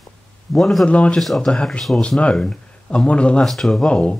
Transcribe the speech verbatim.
One of the largest of the hadrosaurs known, and one of the last to evolve,